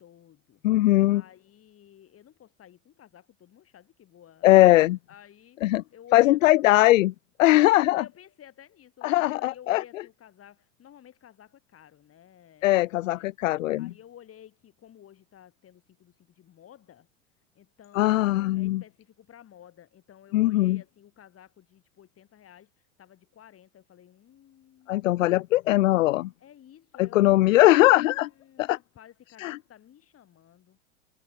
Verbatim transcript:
todo. Uhum. Aí eu não posso sair com um casaco todo manchado de que boa. É. Aí eu Faz um olhei assim, tie-dye. eu pensei até nisso. Eu olhei, eu olhei assim o casaco. Normalmente casaco é caro, É, né? casaco é caro, é. Aí eu olhei que como hoje tá tendo cinco do cinco de moda, então Ah, é específico pra moda. Então eu olhei uhum. assim o casaco de tipo oitenta reais, tava de quarenta. Eu falei, Ah, então vale a hum, pena, ó. é isso. A Aí eu falei, economia. hum, rapaz, esse casaco tá me chamando.